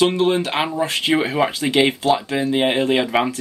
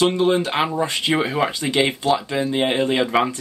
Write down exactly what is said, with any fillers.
Sunderland and Ross Stewart, who actually gave Blackburn the early advantage.